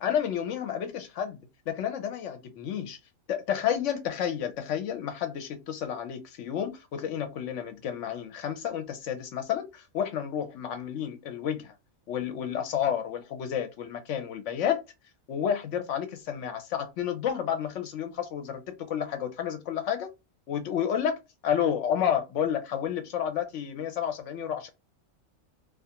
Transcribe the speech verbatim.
انا من يوميها ما قابلتش حد، لكن انا ده ما يعجبنيش. تخيل تخيل تخيل ما حدش يتصل عليك في يوم وتلاقينا كلنا متجمعين خمسة وانت السادس مثلا، واحنا نروح معملين الوجهة والاسعار والحجوزات والمكان والبيات، وواحد يرفع عليك السماعه الساعه اتنين الظهر بعد ما خلص اليوم خلاص ورتبت كل حاجه واتحجزت كل حاجه، ويقول لك الو عمر بقول لك حول لي بسرعه دلوقتي مية وسبعة وسبعين يورو عشان